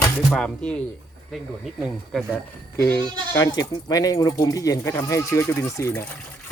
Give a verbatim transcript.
ด้วยความที่เร่งด่วนนิดนึงก็จะคือการเก็บไว้ในอุณหภูมิที่เย็นก็ทำให้เชื้อจุลินทรีย์เนี่ย